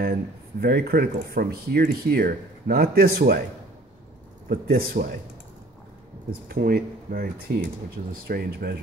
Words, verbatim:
And very critical, from here to here, not this way, but this way. This point nineteen, which is a strange measure.